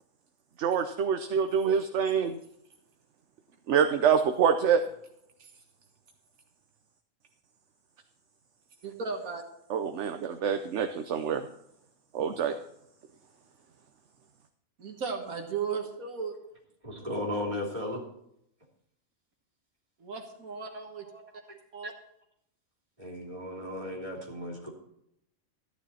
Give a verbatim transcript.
George Stewart still do his thing. American Gospel Quartet. Oh man, I got a bad connection somewhere. Hold tight. You talking about George Stewart? What's going on there, fella? What's going on with you? Ain't going on. I ain't got too much.